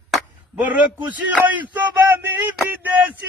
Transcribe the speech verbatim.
বড় খুশি হইছো আমি বিদেশি